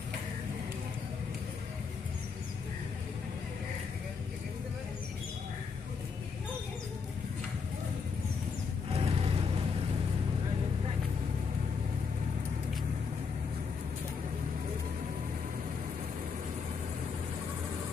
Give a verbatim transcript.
(no speech)